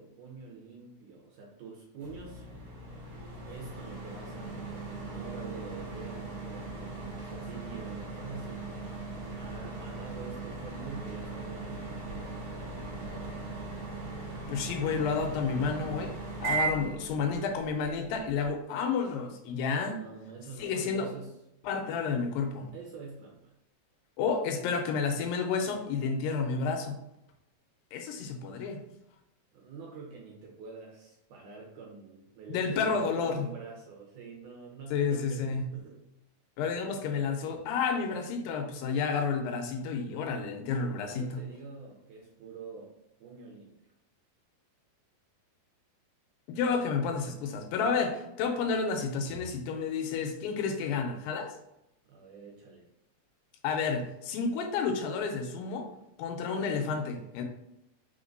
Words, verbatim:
Puño limpio, o sea, tus puños, esto es lo que vas a hacer. Así mismo, así. Hago esto con muy bien. Pues sí, güey, lo adopto a mi mano, güey. Agarro su manita con mi manita y le hago, vámonos. Y ya No, no, eso sigue no, eso siendo es, parte ahora de mi cuerpo. eso es trampa. O espero que me lastime el hueso y le entierro mi brazo. Eso sí se podría. No creo que ni te puedas parar con Del el, perro un dolor. brazo, sí, no, no Sí, creo sí, sí. que... Pero digamos que me lanzó, ah, mi bracito. Pues allá agarro el bracito y órale, le entierro el bracito. Te digo que es puro puño limpio. Yo veo que me pones excusas. Pero a ver, te voy a poner unas situaciones y tú me dices, ¿quién crees que gana? ¿Jalas? A ver, échale. A ver, cincuenta luchadores de sumo contra un elefante. En-